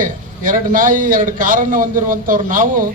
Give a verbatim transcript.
ಎರಡು ನಾಯಿ ಎರಡು ಕಾರನ್ನು ಹೊಂದಿರುವಂಥವ್ರು ನಾವು